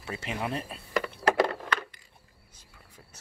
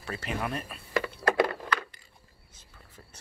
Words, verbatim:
spray paint on it. It's perfect.